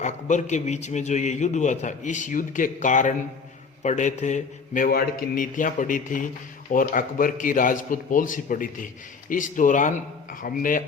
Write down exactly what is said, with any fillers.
अकबर के बीच में जो ये युद्ध हुआ था, इस युद्ध के कारण पड़े थे, मेवाड़ की नीतियाँ पड़ी थी और अकबर की राजपूत पॉलिसी पड़ी थी। इस दौरान हमने